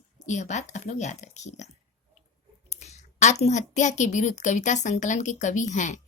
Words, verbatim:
यह बात आप लोग याद रखिएगा। आत्महत्या के विरुद्ध कविता संकलन के कवि हैं